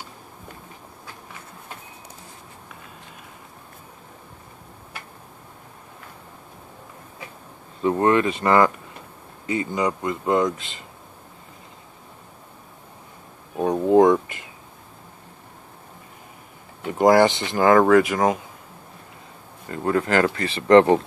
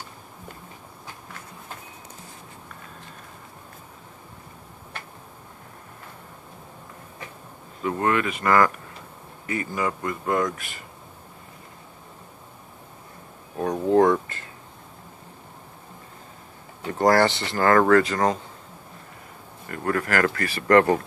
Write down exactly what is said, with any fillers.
The wood is not eaten up with bugs or warped. The glass is not original. It would have had a piece of beveled